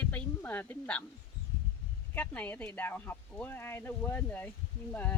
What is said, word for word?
tím mà tím đậm. Cách này thì Đào học của ai nó quên rồi, nhưng mà